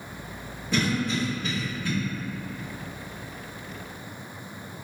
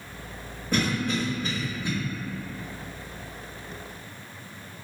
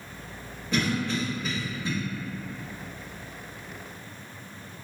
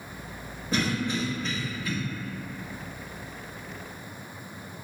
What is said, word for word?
(no speech)